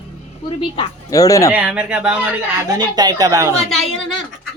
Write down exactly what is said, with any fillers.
पूर्वी का एवढे ना अमेरिका बावन आधुनिक टाइप का बावन